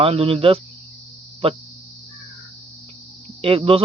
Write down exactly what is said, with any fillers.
पाँच दूनी दस, एक दो सौ